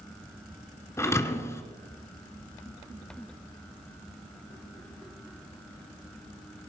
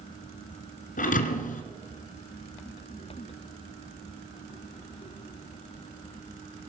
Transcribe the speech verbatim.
(no speech)